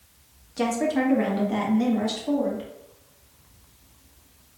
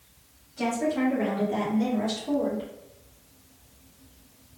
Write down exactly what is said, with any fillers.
Jasper turned around at that and then rushed forward.